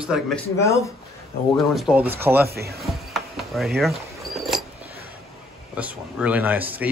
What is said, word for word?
Static mixing valve, and we're going to install this Caleffi right here. This one, really nice.